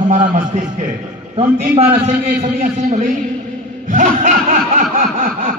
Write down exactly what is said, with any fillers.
हमारा मस्तिष्क है। तो हम तीन बार हंसेंगे, सभी हंसेंगे भले ही।